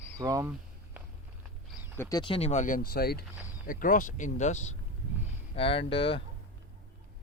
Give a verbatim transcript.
from the Tibetan Himalayan side across Indus, and uh,